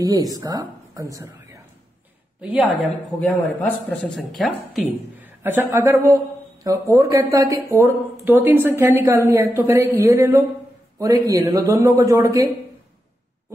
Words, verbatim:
ये इसका आंसर आ गया। तो ये आ गया हो गया हमारे पास प्रश्न संख्या तीन। अच्छा, अगर वो और कहता है कि और दो तीन संख्या निकालनी है तो फिर एक ये ले लो और एक ये ले लो, दोनों को जोड़ के